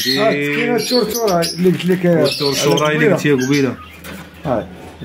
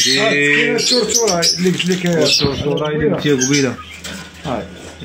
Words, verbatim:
التورتورا اللي قلت لك التورتورا اللي قلتيها قبيله.